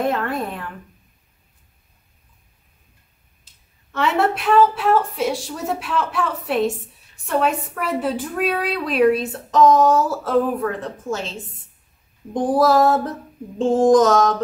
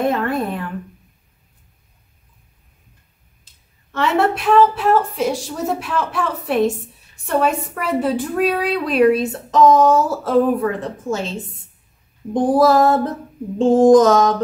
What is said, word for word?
I am. I'm a pout-pout fish with a pout-pout face, so I spread the dreary wearies all over the place. Blub, blub.